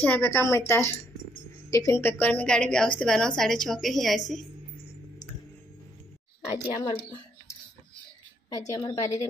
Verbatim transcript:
का मैं तार टिफिन पैक कर में गाड़ी भी आउस बारह साढ़े छः के ही आसी आज आमर आज आमर बारी रे